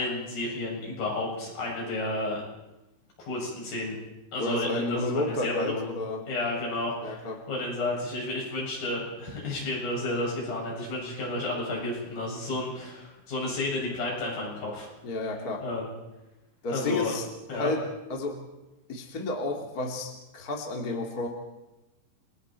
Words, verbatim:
allen Serien überhaupt eine der coolsten Szenen. Also, das ist eine sehr oder? Ja, genau. Ja, klar. Wo er dann sagt, ich, ich wünschte, ich wäre, dass er das getan hätte. Ich wünschte, ich kann euch alle vergiften. Das ist so, ein, so eine Szene, die bleibt einfach im Kopf. Ja, ja, klar. Ähm, das also, Ding ist ja. halt, also ich finde auch, was krass an Game of Thrones